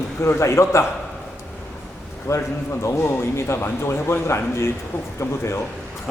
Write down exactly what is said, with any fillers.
그걸 다 잃었다. 그 말을 듣는 순간 너무 이미 다 만족을 해버린 건 아닌지 조금 걱정도 돼요.